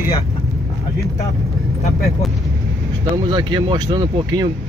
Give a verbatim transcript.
A gente tá, tá percorrendo. Estamos aqui mostrando um pouquinho